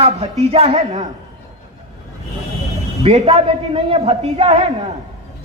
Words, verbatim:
भतीजा है ना, बेटा बेटी नहीं है, भतीजा है ना।